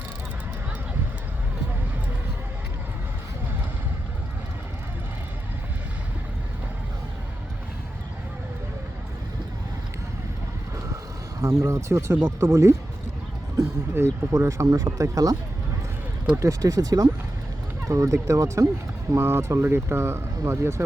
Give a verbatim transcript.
আমরা আছি হচ্ছে বক্তবলি, এই পুকুরের সামনের সপ্তাহে খেলা। তো টেস্টে এসেছিলাম, তো দেখতে পাচ্ছেন মাছ অলরেডি একটা বাজি আছে।